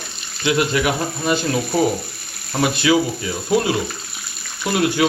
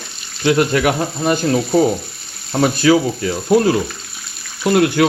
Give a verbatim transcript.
그래서 제가 하나씩 놓고 한번 지워 볼게요. 손으로 손으로 지워